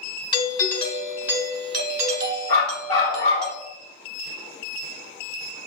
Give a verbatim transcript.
(no speech)